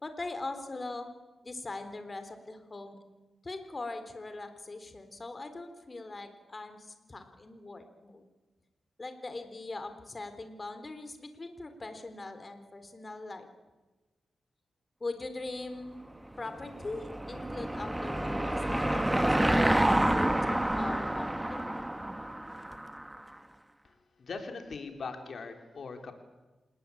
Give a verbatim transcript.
But I also design the rest of the home to encourage relaxation so I don't feel like I'm stuck in work mode. Like the idea of setting boundaries between professional and personal life. Would your dream property include outdoor areas like a backyard or Definitely backyard or